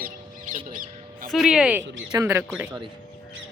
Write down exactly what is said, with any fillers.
सूर्य आहे चंद्र कुठे? सॉरी